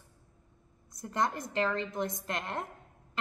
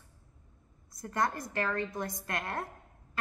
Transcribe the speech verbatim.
So that is Berry Bliss there.